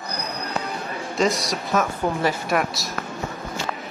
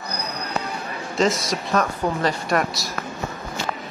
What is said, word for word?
This is a platform lift at